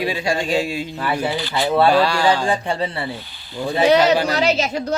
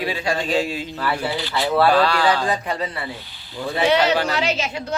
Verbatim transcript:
এবারে সাথে কি ভাই সাথে খাই ও আর ও দিদা দিদা খেলবেন না নে ও খেলবেন না